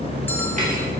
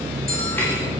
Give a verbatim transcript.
(no speech)